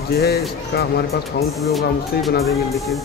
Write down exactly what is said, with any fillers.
जो है इसका हमारे पास फाउंड भी होगा, हम उससे ही बना देंगे, लेकिन